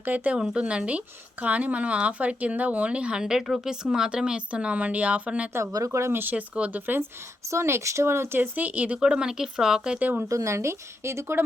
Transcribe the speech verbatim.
అయితే ఉంటుందండి. కానీ మనం ఆఫర్ కింద ఓన్లీ హండ్రెడ్ రూపీస్కి మాత్రమే ఇస్తున్నామండి. ఈ ఆఫర్ని అయితే ఎవ్వరు కూడా మిస్ చేసుకోవద్దు ఫ్రెండ్స్. సో నెక్స్ట్ వన్ వచ్చేసి ఇది కూడా మనకి ఫ్రాక్ అయితే ఉంటుందండి. ఇది కూడా